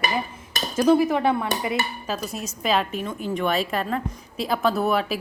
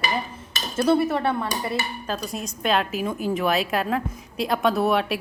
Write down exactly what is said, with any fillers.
ठीक है। ਜਦੋਂ ਵੀ ਤੁਹਾਡਾ ਮਨ ਕਰੇ ਤਾਂ ਤੁਸੀਂ ਇਸ ਪਾਰਟੀ ਨੂੰ ਇੰਜੋਏ ਕਰਨਾ। ਤੇ ਆਪਾਂ ਦੋ ਆਟੇ